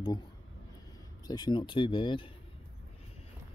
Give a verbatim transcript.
It's actually not too bad.